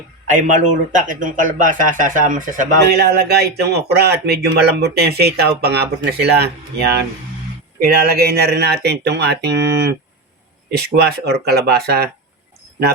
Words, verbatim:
ay malulutak itong kalabasa, sasama sa sabaw. Nang ilalagay itong okra at medyo malambot na yung sitaw, pangabot na sila. Yan. Ilalagay na rin natin itong ating squash or kalabasa.